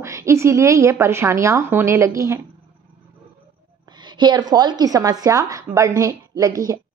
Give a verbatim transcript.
इसीलिए ये परेशानियां होने लगी हैं। हेयर फॉल की समस्या बढ़ने लगी है।